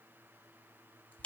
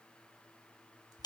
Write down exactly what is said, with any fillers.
(no speech)